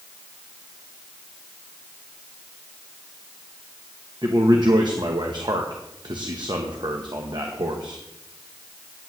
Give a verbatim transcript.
It will rejoice my wife's heart to see son of hers on that horse.